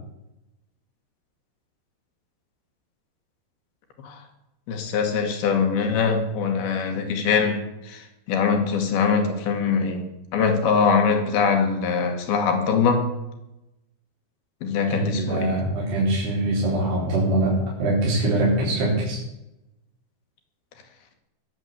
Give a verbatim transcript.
لسه آسف اشتغل منها ولا زكي شان. دي عملت بس عملت أفلام إيه؟ عملت آه عملت بتاع ال- صلاح عبد الله، اللي كانت اسمه إيه؟ لا، ما كانش في صلاح عبد الله، لا ركز كده، ركز ركز.